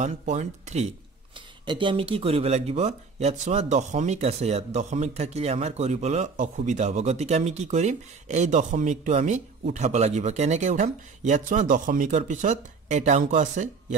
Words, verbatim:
one point three এতিয়া আমি কি কৰিব লাগিব ইয়াত সোৱা দশমিক আছে ইয়াত দশমিক থাকিলে আমাৰ কৰিবলৈ অসুবিধা হ'ব গতিকে আমি কি কৰিম এই দশমিকটো আমি উঠাব লাগিব কেনেকৈ উঠাম ইয়াত সোৱা দশমিকৰ পিছত এটা অংক আছে